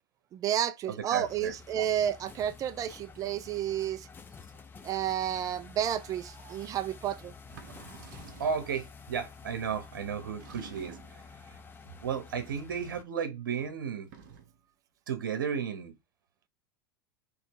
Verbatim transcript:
The actress. of the Oh, character. is uh, a character that she plays is uh, Bellatrix in Harry Potter. Oh, okay, yeah, I know, I know who, who she is. Well, I think they have like been together in